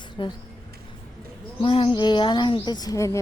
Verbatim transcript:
Mga ang gaya lang ito sa